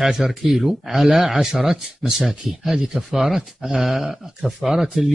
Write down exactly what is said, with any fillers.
عشر كيلو على عشرة مساكين. هذه كفارة آه كفارة